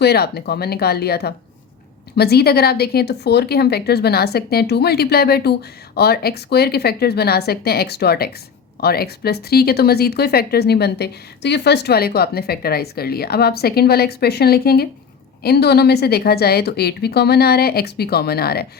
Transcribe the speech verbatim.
Square आपने common निकाल लिया था। मज़ीद अगर आप देखें तो फोर के हम फैक्टर्स बना सकते हैं टू मल्टीप्लाई बाई टू, और एक्स स्क्वायर के फैक्टर्स बना सकते हैं एक्स डॉट एक्स, और एक्स प्लस थ्री के तो मज़ीद कोई फैक्टर्स नहीं बनते। तो ये फर्स्ट वाले को आपने फैक्टराइज कर लिया। अब आप सेकंड वाला एक्सप्रेशन लिखेंगे। इन दोनों में से देखा जाए तो एट भी कॉमन आ रहा है, एक्स भी कॉमन आ रहा है,